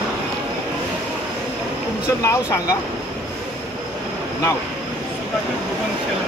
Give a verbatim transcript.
तुमचं नाव सांगा. नाव